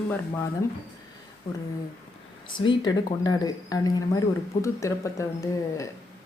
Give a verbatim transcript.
December மாதம் ஒரு sweet எடு கொண்டாடு அப்படிங்கிற மாதிரி ஒரு புது திரைப்படத்தை வந்து